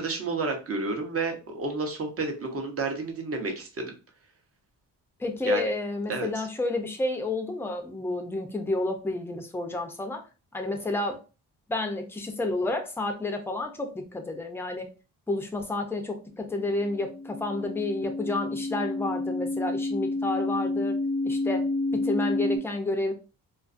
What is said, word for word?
arkadaşım olarak görüyorum ve onunla sohbet etmek, onun derdini dinlemek istedim. Peki, Yani eee, mesela evet. şöyle bir şey oldu mu? Bu dünkü diyalogla ilgili soracağım sana. Hani, mesela ben kişisel olarak saatlere falan çok dikkat ederim. Yani buluşma saatine çok dikkat ederim. Yap kafamda bir yapacağım işler vardır mesela, işin miktarı vardır, işte, bitirmem gereken görev